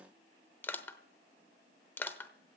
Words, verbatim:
(no speech)